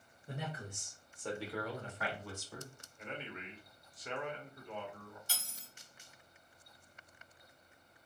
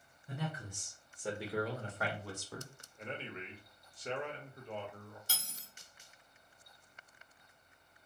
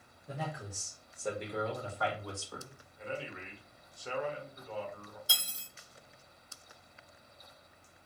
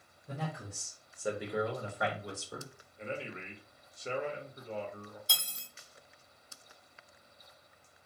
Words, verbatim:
The necklace, said the girl in a frightened whisper. At any rate, Sarah and her daughter are...